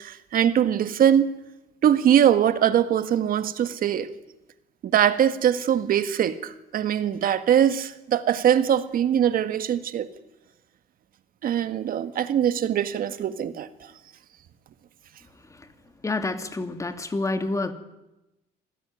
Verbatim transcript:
and to listen, to hear what other person wants to say. That is just so basic. I mean, that is the essence of being in a relationship. And uh, I think this generation is losing that. Yeah, that's true. That's true. I do